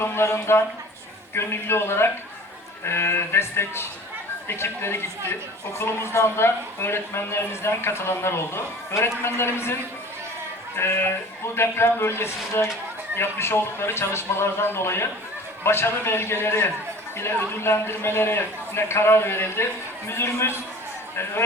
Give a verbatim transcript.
Onlarından gönüllü olarak e, destek ekipleri gitti. Okulumuzdan da öğretmenlerimizden katılanlar oldu. Öğretmenlerimizin e, bu deprem bölgesinde yapmış oldukları çalışmalardan dolayı başarı belgeleri ile ödüllendirmelerine karar verildi. Müdürümüz e,